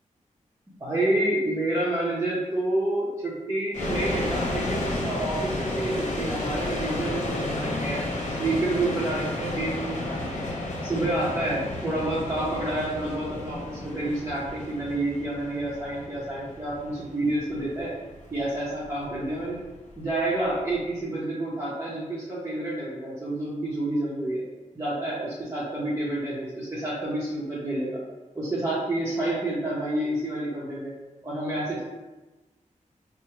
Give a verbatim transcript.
भाई मेरा मैनेजर तो छुट्टी नहीं देता, लेकिन उसका ऑफिस छुट्टी मिलती है। हमारे सीनियर लोग बताएंगे, वीकेंड ग्रुप बना रखे हैं, गेम बना रखे हैं। सुबह आता है, थोड़ा बहुत काम पकड़ाया, थोड़ा बहुत अपना ऑफिस में कहीं स्नैप के कि मैंने ये किया, मैंने ये असाइन किया, असाइन किया, अपने सुपीरियर्स को देता है कि ऐसा ऐसा काम कर दिया मैंने। जाएगा, एक किसी बंदे को उठाता है, जबकि उसका फेवरेट है वो, ऐसा उस उनकी जोड़ी चल रही है। जाता है, उसके साथ कभी टेबल टेनिस, उसके साथ कभी स्नूकर खेलेगा, उसके साथ पी एस फाइव खेलता है भाई, ये इसी वाली कमरे में। और हमें ऐसे